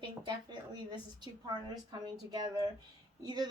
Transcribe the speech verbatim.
think definitely this is two partners coming together. Either